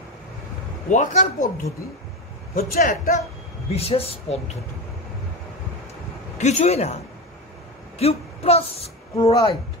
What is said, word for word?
ওয়াকার পদ্ধতি হচ্ছে একটা বিশেষ পদ্ধতি, কিছুই না। Cuprous chloride